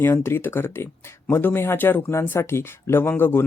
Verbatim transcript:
नियंत्रित करते. मधुमेहाच्या रुग्णांसाठी लवंग गुण